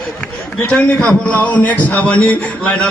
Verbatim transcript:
बिथांनि खाफालाव नेक्स्ट हाबानि लाइना